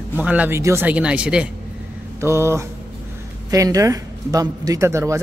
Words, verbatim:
मोहल्ला वीडियो साइकिन आइसे दे तो फेंडर बम दुईटा दरवाजा